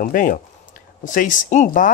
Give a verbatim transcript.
também, ó. Vocês embaixo